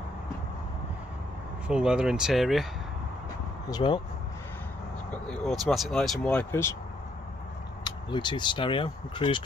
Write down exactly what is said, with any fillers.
Full leather interior as well. It's got the automatic lights and wipers, Bluetooth stereo, and cruise